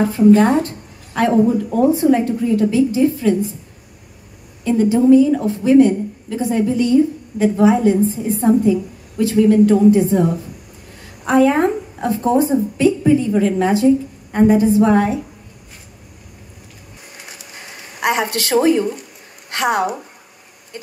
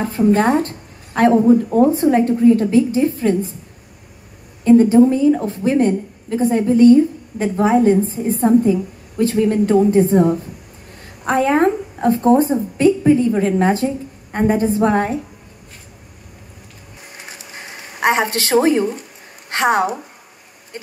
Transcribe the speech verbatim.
Apart from that, I would also like to create a big difference in the domain of women, because I believe that violence is something which women don't deserve. I am, of course, a big believer in magic, and that is why I have to show you how